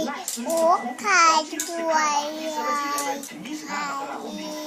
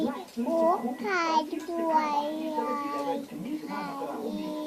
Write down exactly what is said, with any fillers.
หมูขาดด้วย